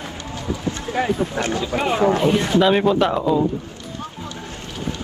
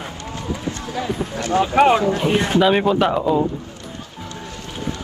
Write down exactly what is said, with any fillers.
Dami pong tao.